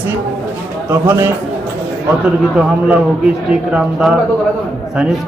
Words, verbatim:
তখনই অতর্কিত হামলা, হকি স্টিক, রামদা, চাইনিজ